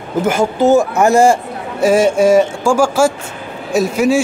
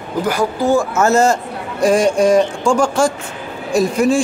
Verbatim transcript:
وبحطوه على طبقة الفينش